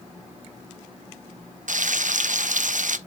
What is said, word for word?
(no speech)